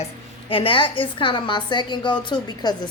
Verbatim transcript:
And that is kind of my second go-to because the